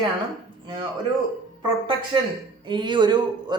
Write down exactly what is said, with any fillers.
ആണ് ഒരു പ്രൊട്ടക്ഷൻ ഈ ഒരു